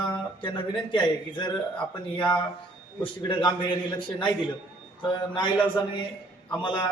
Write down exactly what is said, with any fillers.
त्यांना विनंती आहे की जर आपण या गोष्टीकडे गांभीर्याने लक्ष नाही दिलं तर नाईलाजाने आम्हाला